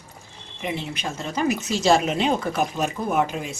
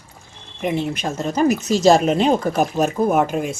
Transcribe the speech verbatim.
రెండు నిమిషాల తర్వాత మిక్సీ జార్లోనే ఒక కప్ వరకు వాటర్ వేసి